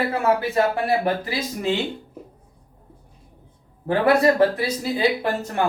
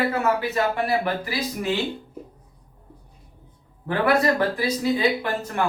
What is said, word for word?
રકમ આપી છે આપણને બત્રીસ ની, બરાબર છે, બત્રીસ ની એક પંચમાંશ